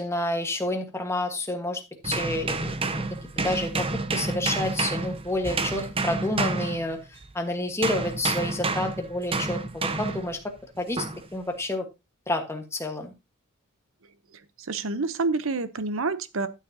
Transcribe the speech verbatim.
на еще информацию, может быть, э, какие-то даже и покупки совершать, ну, более четко продуманные, анализировать свои затраты более четко. Вот как думаешь, как подходить к таким вообще тратам в целом? Слушай, ну на самом деле понимаю тебя.